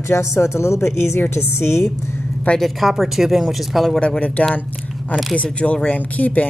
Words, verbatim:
just so it's a little bit easier to see. If I did copper tubing, which is probably what I would have done on a piece of jewelry I'm keeping,